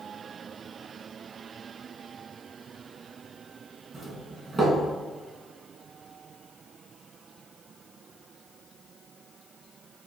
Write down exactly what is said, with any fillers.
(no speech)